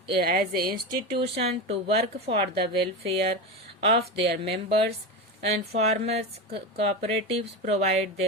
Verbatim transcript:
as an institution to work for the welfare of their members, and farmers cooperatives provide their